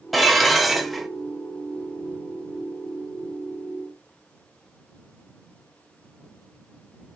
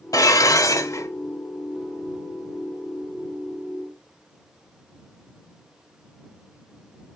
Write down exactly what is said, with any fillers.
(no speech)